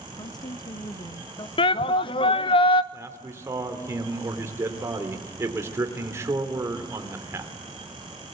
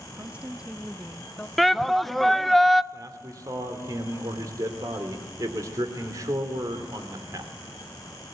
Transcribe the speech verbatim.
Constantine Last we saw of him or his dead body, it was drifting shoreward on that path.